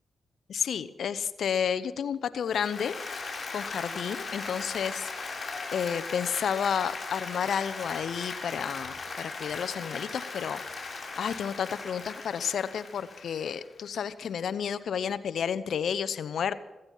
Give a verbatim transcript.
Sí, este, yo tengo un patio grande con jardín, entonces eh, pensaba armar algo ahí para, para cuidar los animalitos, pero ay, tengo tantas preguntas para hacerte porque tú sabes que me da miedo que vayan a pelear entre ellos, se muerdan.